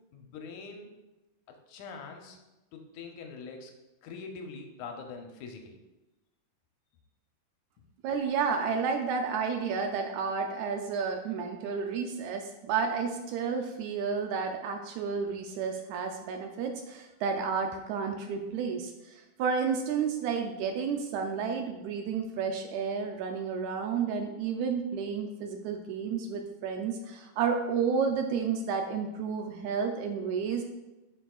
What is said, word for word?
brain a chance to think and relax creatively rather than physically. Well, yeah, I like that idea that art as a mental recess, but I still feel that actual recess has benefits that art can't replace. For instance, like getting sunlight, breathing fresh air, running around, and even playing physical games with friends are all the things that improve health in ways